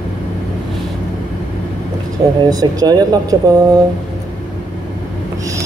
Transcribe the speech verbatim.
Kaya sa giant lock tsaka